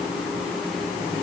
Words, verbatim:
(no speech)